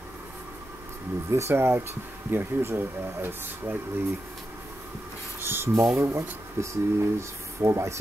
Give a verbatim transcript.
Move this out. You know, here's a, a slightly smaller one. This is four by six.